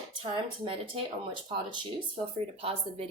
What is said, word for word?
time to meditate on which paw to choose, feel free to pause the video